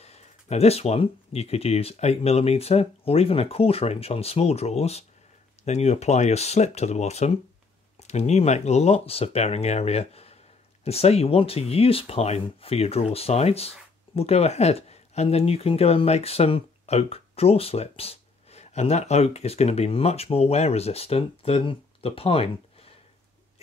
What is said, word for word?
Now this one, you could use eight millimeter or even a quarter inch on small drawers. Then you apply your slip to the bottom and you make lots of bearing area. And say you want to use pine for your drawer sides, well, go ahead, and then you can go and make some oak drawer slips. And that oak is going to be much more wear resistant than the pine.